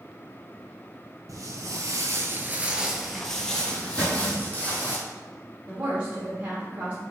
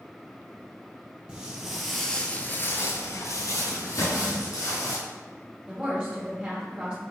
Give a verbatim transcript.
The horse took a path across the